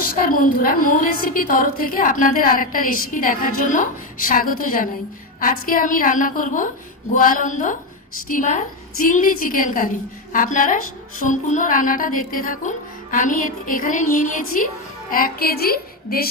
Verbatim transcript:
নমস্কার বন্ধুরা, মৌ রেসিপি তরফ থেকে আপনাদের আরেকটা রেসিপি দেখার জন্য স্বাগত জানাই। আজকে আমি রান্না করব গোয়ালন্দ স্টিমার চিংড়ি চিকেন কারি। আপনারা সম্পূর্ণ রান্নাটা দেখতে থাকুন। আমি এখানে নিয়ে নিয়েছি এক কেজি দেশি